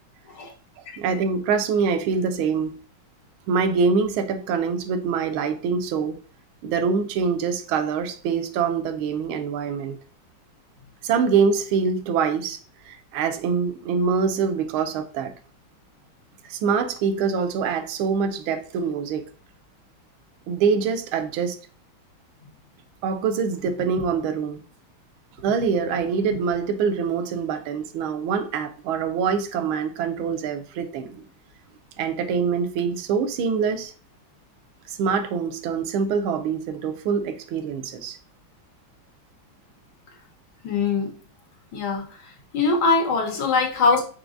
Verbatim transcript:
I think, trust me, I feel the same. My gaming setup connects with my lighting, so the room changes colors based on the gaming environment. Some games feel twice as im- immersive because of that. Smart speakers also add so much depth to music. They just adjust opposites depending on the room. Earlier, I needed multiple remotes and buttons. Now, one app or a voice command controls everything. Entertainment feels so seamless. Smart homes turn simple hobbies into full experiences. Hmm. Yeah. You know, I also like how